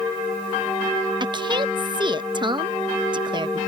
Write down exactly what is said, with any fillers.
I can't see it, Tom.